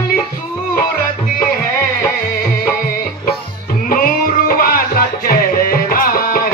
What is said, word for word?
सूरत है, नूर वाला चेहरा